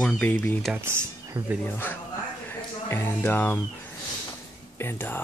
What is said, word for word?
Born baby, that's her video. And um and uh